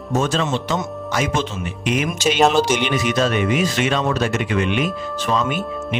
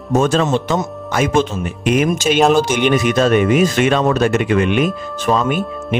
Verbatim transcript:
భోజనం మొత్తం అయిపోతుంది. ఏం చెయ్యాలో తెలియని సీతాదేవి శ్రీరాముడి దగ్గరికి వెళ్ళి, స్వామి